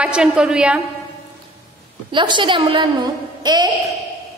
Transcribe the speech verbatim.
वाचन करूया. लक्ष द्या मुलांनो. एक